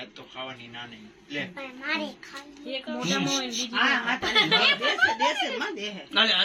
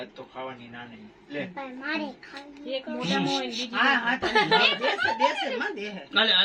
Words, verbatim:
તો ખાવાની ના નહીં લે મારે ખાઈ એક મોઢામાં હા હા દેશે દેશે માં દે